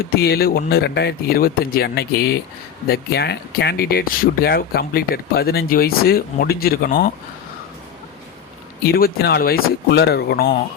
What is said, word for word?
இருபத்தி ஏழு ஒன்று ரெண்டாயிரத்தி இருபத்தஞ்சி அன்னைக்கு த K candidate should have completed பதினஞ்சு வயசு முடிஞ்சிருக்கணும், இருபத்தி நாலு வயசுக்குள்ளே இருக்கணும்.